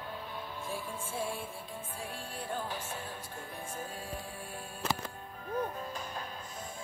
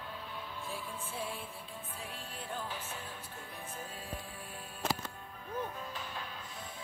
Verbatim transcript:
They can say, they can say it all sounds crazy.